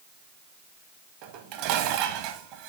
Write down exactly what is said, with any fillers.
(no speech)